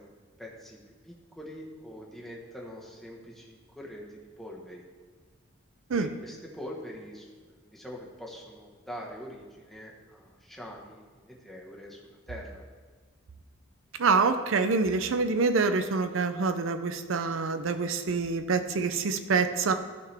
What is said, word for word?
pezzi più piccoli o diventano semplici correnti di polveri. Mm. Queste polveri diciamo che possono dare origine a sciami di meteore sulla Terra. Ah, ok, quindi le sciame di meteore sono causate da questa, da questi pezzi che si spezza.